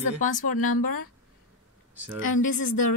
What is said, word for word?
the passport number, so, and this is the